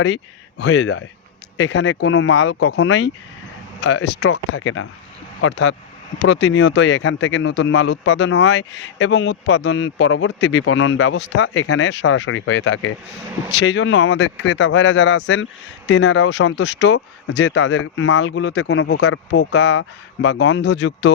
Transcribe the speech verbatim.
হয়ে যায়। এখানে কোনো মাল কখনোই স্টক থাকে না, অর্থাৎ প্রতিনিয়তই এখান থেকে নতুন মাল উৎপাদন হয় এবং উৎপাদন পরবর্তী বিপণন ব্যবস্থা এখানে সরাসরি হয়ে থাকে। সেই জন্য আমাদের ক্রেতা ভাইরা যারা আছেন তিনারাও সন্তুষ্ট যে তাদের মালগুলোতে কোনো প্রকার পোকা বা গন্ধযুক্ত